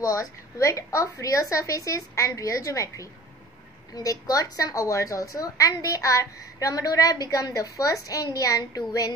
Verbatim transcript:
was width of real surfaces and real geometry. They got some awards also, and they are Ramadora become the first Indian to win